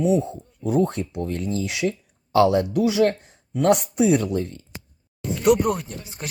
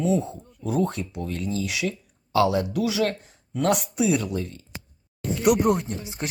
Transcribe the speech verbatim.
муху. Рухи повільніші, але дуже настирливі. Доброго дня. Скажіть,